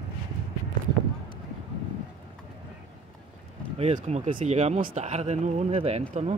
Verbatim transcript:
Oye, es como que si llegamos tarde, no hubo un evento, ¿no?